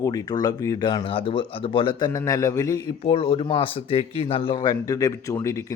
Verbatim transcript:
കൂടിയിട്ടുള്ള വീടാണ്. അത് അതുപോലെ തന്നെ നിലവിൽ ഇപ്പോൾ ഒരു മാസത്തേക്ക് നല്ല റെൻറ്റ് ലഭിച്ചുകൊണ്ടിരിക്കുന്നു.